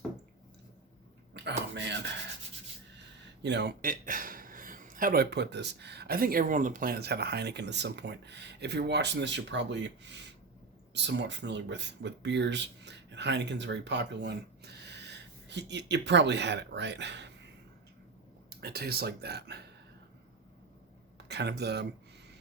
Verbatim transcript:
oh man, you know, it, how do I put this? I think everyone on the planet's had a Heineken at some point. If you're watching this, you're probably somewhat familiar with, with beers, and Heineken's a very popular one. You, you probably had it, right? It tastes like that. Kind of the